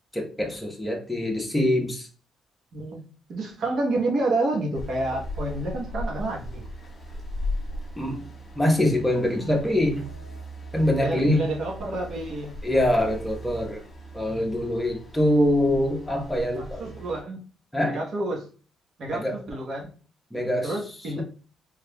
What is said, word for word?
Cat Cat Society, The Sims. Hmm. Itu sekarang kan game-game ada lagi tuh kayak Point Blank kan sekarang ada lagi. Hmm, masih sih Point Blank itu tapi kan banyak Beda pilih. beda developer tapi Iya, developer. Kalau dulu itu apa ya lupa. Asus dulu kan. Hah? Megasus. Megasus Mega dulu kan. Terus Megas pindah